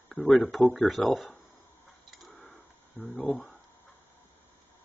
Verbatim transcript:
Good way to poke yourself. There we go.